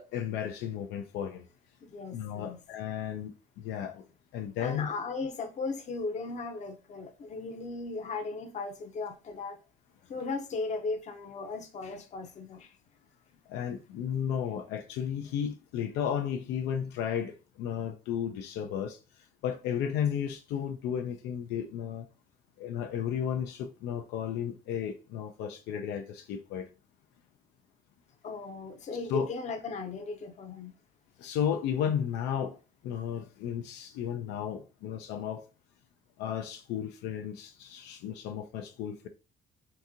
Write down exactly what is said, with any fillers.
embarrassing moment for him. Yes, Uh, yes. and yeah, and And then I suppose he wouldn't have like uh, really had any fights with you after that. He would have stayed away from you as far as possible. and no, actually, he later on he, he even tried uh, to disturb us, but every time he used to do anything, they, uh, you know, everyone used to, you know, call him a, no, first period guy, just keep quiet. Oh, so it So became like an identity for him. so even now, you know, means even now, you know, some of our school friends, some of my school friends